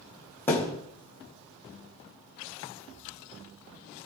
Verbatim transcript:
(no speech)